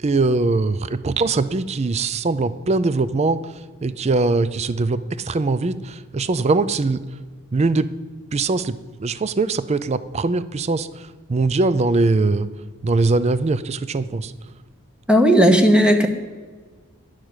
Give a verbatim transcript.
Et, euh, et pourtant, c'est un pays qui semble en plein développement et qui, a, qui se développe extrêmement vite. Et je pense vraiment que c'est l'une des puissances, les- je pense même que ça peut être la première puissance mondiale dans les, euh, dans les années à venir. Qu'est-ce que tu en penses? Ah oui, la Chine, elle est